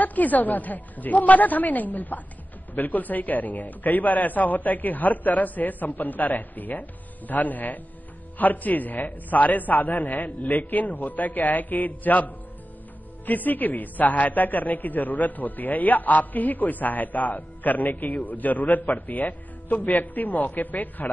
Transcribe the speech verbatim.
मदद की जरूरत है, वो मदद हमें नहीं मिल पाती। बिल्कुल सही कह रही हैं। कई बार ऐसा होता है कि हर तरह से संपन्नता रहती है, धन है, हर चीज है, सारे साधन है, लेकिन होता क्या है कि जब किसी की भी सहायता करने की जरूरत होती है या आपकी ही कोई सहायता करने की जरूरत पड़ती है तो व्यक्ति मौके पे खड़ा